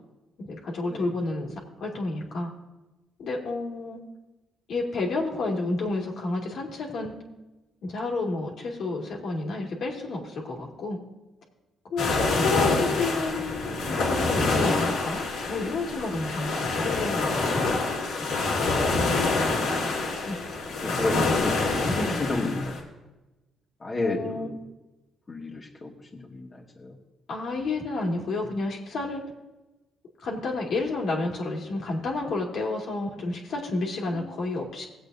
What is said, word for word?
이제 가족을 네. 돌보는 사 활동이니까. 근데 어 얘 배변과 인제 운동을 위해서 강아지 산책은 이제 하루 뭐 최소 세 번이나 이렇게 뺄 수는 없을 것 같고 그러면 '생활기구는 좀 있지 않을까?' 뭐 이런 생각은 좀 해 보는 거죠. 네. 어떤 점입니다. 아예 어 좀 분리를 시켜 보신 적이 있나 해서요. 아예는 아니고요. 그냥 식사를 간단하게 예를 들면 라면처럼 이제 좀 간단한 걸로 때워서 좀 식사 준비 시간을 거의 없이